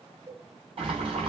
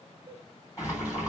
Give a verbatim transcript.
(no speech)